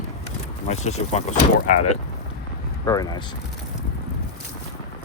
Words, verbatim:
My sister's Funko Sport had it. Very nice.